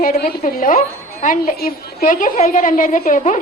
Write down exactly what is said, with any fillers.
head with pillow and take a shelter under the table.